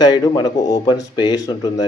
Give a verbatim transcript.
Side మనకు open space ఉంటుందండి.